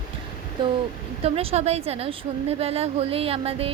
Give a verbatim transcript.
তো তোমরা সবাই জানো সন্ধেবেলা হলেই আমাদের